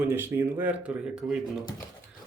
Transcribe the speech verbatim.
Сонячний інвертор, як видно,